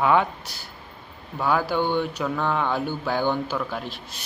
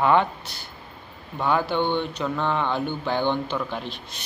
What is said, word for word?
ভাত ভাত ଆଉ ଚନା ଆଲୁ ବାଇଗଣ ତରକାରୀ।